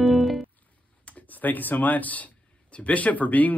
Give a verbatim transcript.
So thank you so much to Bishop for being